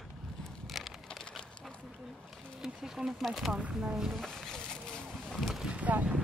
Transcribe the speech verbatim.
Não sei como é que mais fala, né? Já.